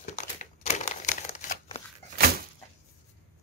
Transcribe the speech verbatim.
(no speech)